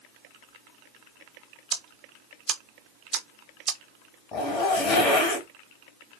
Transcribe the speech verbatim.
(no speech)